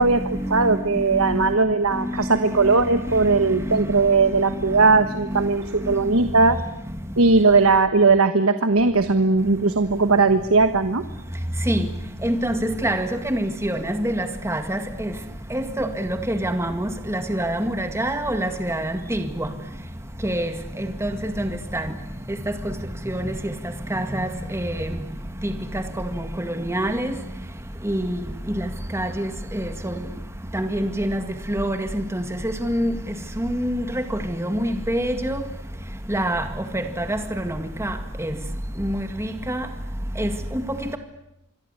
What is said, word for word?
Había escuchado que además lo de las casas de colores por el centro de, de la ciudad son también súper bonitas y lo, de la, y lo de las islas también, que son incluso un poco paradisíacas, ¿no? Sí, entonces claro, eso que mencionas de las casas, es esto es lo que llamamos la ciudad amurallada o la ciudad antigua, que es entonces donde están estas construcciones y estas casas eh, típicas como coloniales. Y, y las calles eh, son también llenas de flores, entonces es un, es un recorrido muy bello, la oferta gastronómica es muy rica, es un poquito